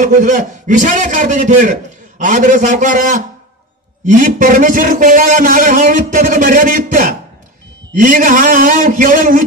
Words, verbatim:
ವಿಷಾದ ಕಾಡ್ತೈತಿ ಅಂತ ಹೇಳ್ರಿ. ಆದ್ರೆ ಸಾವುಕಾರ ಈ ಪರಮೇಶ್ವರ ಕೊಳ್ಳಾಗ ನಾಗ ಹಾವು ಇತ್ತ ಅದಕ್ಕೆ ಮರ್ಯಾದೆ ಇತ್ತ. ಈಗ ಹಾ ಹಾವು ಕೇವಲ